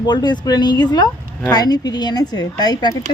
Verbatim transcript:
বল্টু স্কুলে নিয়ে গেছিল, খাইনি, ফিরিয়ে এনেছে, তাই প্যাকেটটা